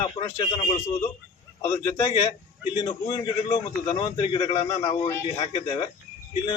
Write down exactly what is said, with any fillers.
ಪುನಶ್ಚೇತನಗೊಳಿಸುವುದು. ಅದರ ಜೊತೆಗೆ ಇಲ್ಲಿನ ಹೂವಿನ ಗಿಡಗಳು ಮತ್ತು ಧನ್ವಂತರಿ ಗಿಡಗಳನ್ನು ನಾವು ಇಲ್ಲಿ ಹಾಕಿದ್ದೇವೆ. ಇಲ್ಲಿ